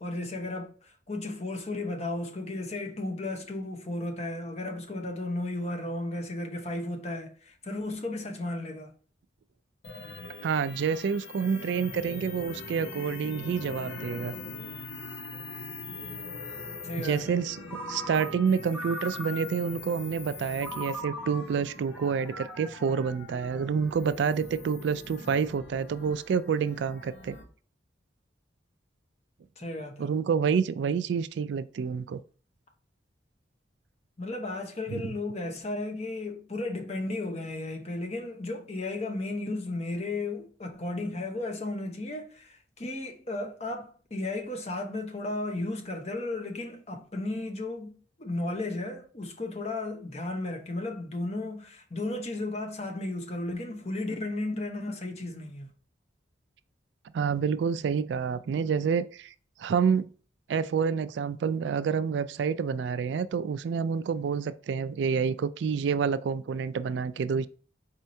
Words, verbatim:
और जैसे अगर आप कुछ फोर्सफुली बताओ उसको कि जैसे टू प्लस टू फोर होता है, अगर आप उसको बता दो नो यू आर रॉन्ग ऐसे करके फाइव होता है, फिर वो उसको भी सच मान लेगा। हाँ, जैसे उसको हम ट्रेन करेंगे वो उसके अकॉर्डिंग ही जवाब देगा। सही बात जैसे है। स्टार्टिंग में कंप्यूटर्स बने थे, उनको हमने बताया कि ऐसे टू प्लस टू को ऐड करके फोर बनता है, अगर उनको बता देते टू प्लस टू फाइव होता है तो वो उसके अकॉर्डिंग काम करते, सही बात है। और उनको वही वही चीज़ ठीक लगती है उनको। मतलब आजकल के लोग ऐसा है कि पूरे डिपेंड ही हो गए हैं एआई पे, लेकिन जो एआई का मेन यूज मेरे अकॉर्डिंग है वो ऐसा होना चाहिए कि अ, आप एआई को साथ में थोड़ा यूज करते रहो, लेकिन अपनी जो नॉलेज है उसको थोड़ा ध्यान में रखें। मतलब दोनों दोनों चीजों का आप साथ में यूज करो, लेकिन फुली डिपेंडेंट रहना सही चीज नहीं है। हाँ, बिल्कुल सही कहा आपने। जैसे हम ए फॉर एन एग्जांपल अगर हम वेबसाइट बना रहे हैं तो उसमें हम उनको बोल सकते हैं एआई को कि ये वाला कंपोनेंट बना के दो,